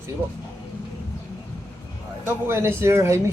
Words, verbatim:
Zero. Uh, ito po kay Sir Jaime.